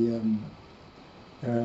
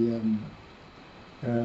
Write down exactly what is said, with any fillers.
um, uh,